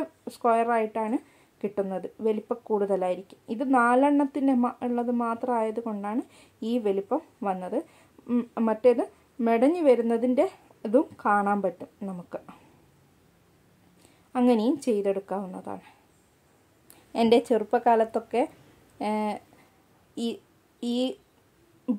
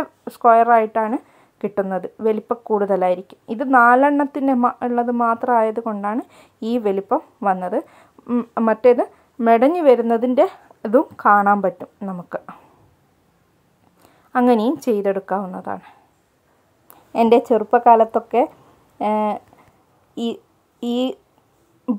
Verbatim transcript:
Square ആയിട്ടാണ് കിട്ടുന്നത്, വലിപ്പം കൂടുതലായിരിക്കും. ഇത് നാലെണ്ണത്തിന് ഉള്ളത് മാത്രമായത് കൊണ്ടാണ് ഈ വലിപ്പം വന്നത്. മറ്റേത് മെടഞ്ഞു വരുന്നതിൻ്റെ ഇതും കാണാൻ പറ്റും നമുക്ക്. അങ്ങനെയും ചെയ്തെടുക്കാവുന്നതാണ്. എൻ്റെ ചെറുപ്പകാലത്തൊക്കെ ഈ ഈ